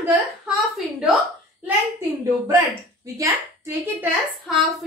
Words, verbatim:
Half into length into breadth. We can take it as half